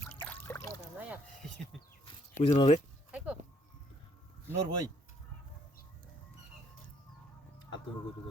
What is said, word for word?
বুঝে না রে নর ভাই হাত